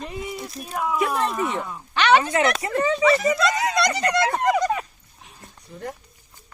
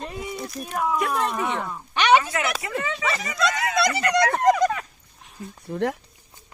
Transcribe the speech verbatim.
Kim geldi? Aa, kim geldi? Sudah.